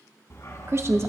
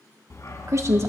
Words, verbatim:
Christians